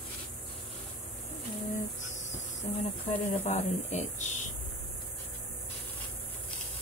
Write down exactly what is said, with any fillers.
It's, I'm going to cut it about an inch.